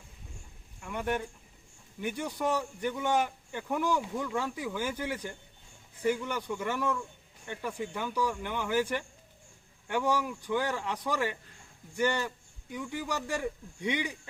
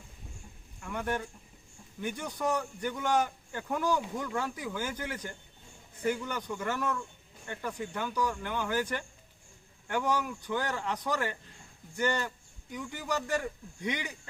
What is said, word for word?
আমাদের নিজস্ব যেগুলা এখনও ভুল ভ্রান্তি হয়ে চলেছে সেইগুলা শুধরানোর একটা সিদ্ধান্ত নেওয়া হয়েছে। এবং ছয়ের আসরে যে ইউটিউবারদের ভিড়